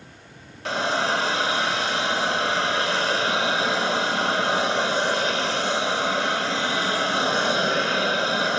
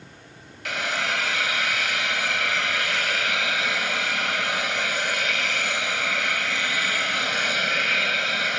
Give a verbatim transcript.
(no speech)